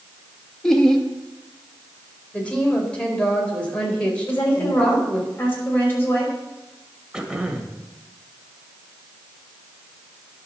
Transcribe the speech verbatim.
The team of ten dogs was unhitched Is anything and wrong? with asked the rancher's wife.